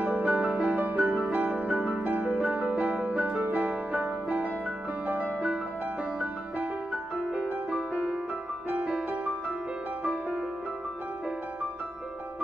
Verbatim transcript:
(no speech)